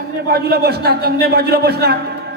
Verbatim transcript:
बाजूला बसणार, कंगने बाजूला बसणार.